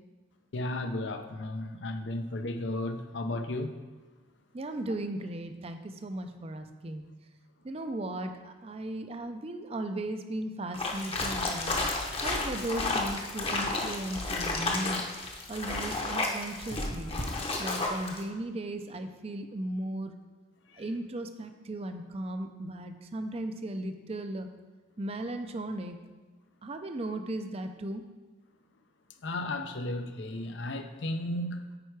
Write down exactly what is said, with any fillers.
Yeah, good afternoon. I'm doing pretty good. How about you? Yeah, I'm doing great. Thank you so much for asking. You know what? I have been always been fascinated by how weather seems to influence our mood almost unconsciously. Like on rainy days, I feel more introspective and calm, but sometimes a little melancholic. Have you noticed that too? Uh, absolutely. I think